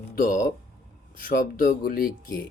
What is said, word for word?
শব্দ শব্দগুলি কি?